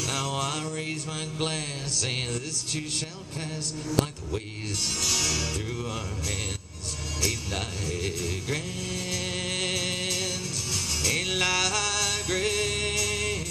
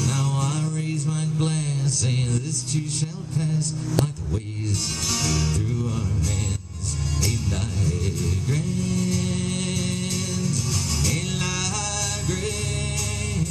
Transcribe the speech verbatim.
Now I raise my glass, saying this too shall pass, like the waves through our hands. Ain't I grand? Ain't I grand?